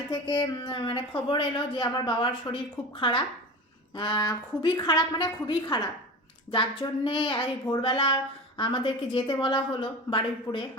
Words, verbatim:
থেকে মানে খবর এলো যে আমার বাবার শরীর খুব খারাপ, খুবই খারাপ মানে খুবই খারাপ, যার জন্যে এই ভোরবেলা আমাদেরকে যেতে বলা হলো বারুইপুরে।